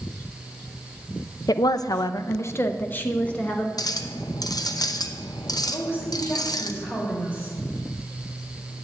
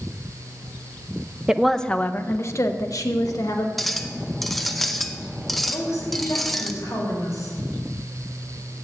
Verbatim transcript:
It was, however, understood that she was to have a... What was the guest who was calling us?